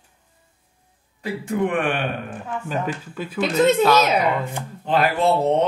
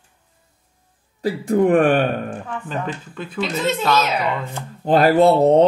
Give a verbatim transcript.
Big Two啊！咩 Big Two Big Two 你打咗嘅？我係喎我。